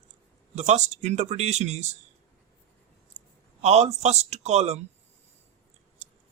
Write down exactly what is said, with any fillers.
The first interpretation is all first column